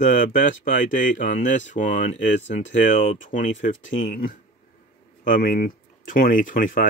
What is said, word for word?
the Best Buy date on this one is until twenty fifteen. I mean, twenty twenty-five.